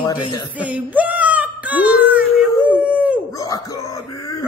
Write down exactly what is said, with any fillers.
Rock on! Rock on, man!